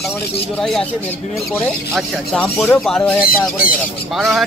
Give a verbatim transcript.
মোটামুটি দুই জোড়াই আছে, মেল ফিমেল করে। আচ্ছা, দাম পড়েও বারো হাজার টাকা করে জোড়া। বারো হাজার